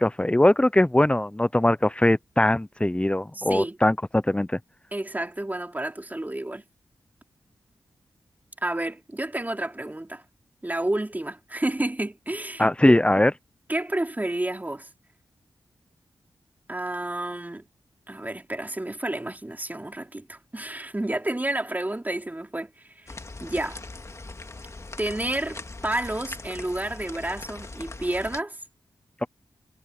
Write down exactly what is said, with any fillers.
café. Igual creo que es bueno no tomar café tan seguido o Sí, tan constantemente. exacto, es bueno para tu salud igual. A ver, yo tengo otra pregunta, la última. Ah, sí, ¿Qué, a ver. qué preferirías vos? Am, a ver, espera, se me fue la imaginación un ratito. Ya tenía la pregunta y se me fue. Ya. ¿Tener palos en lugar de brazos y piernas?